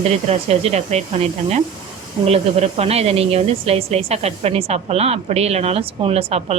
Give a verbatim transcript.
முந்திரி திராட்சை வச்சு டெக்கரேட் பண்ணிட்டாங்க. உங்களுக்கு விருப்பம்னா இதை நீங்கள் வந்து ஸ்லைஸ் ஸ்லைஸாக கட் பண்ணி சாப்பிட்லாம், அப்படியே இல்லைனாலும் ஸ்பூனில் சாப்பிட்லாம்.